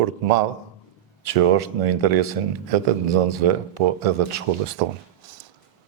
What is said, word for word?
për që është në interesin edhe të nxënësve, po edhe të shkollës tonë.